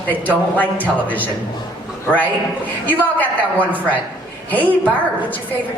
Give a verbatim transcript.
that don't like television, right? You've all got that one friend. Hey, Barb, what's your favorite